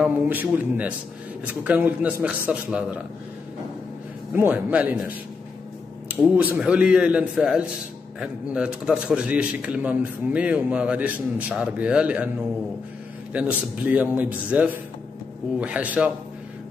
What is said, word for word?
ماشي ولد الناس، حيت كان ولد الناس ما يخسرش الهضره. المهم ما عليناش، وسمحوا لي الا انفعلت، تقدر تخرج لي شي كلمه من فمي وما غاديش نشعر بها، لانه لانه سب لي امي بزاف وحاشا